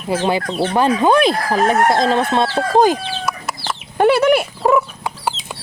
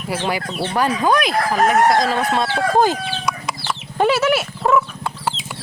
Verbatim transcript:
Huwag may pag-uban. Hoy! Halagi ka na mas matukoy. Dali, dali.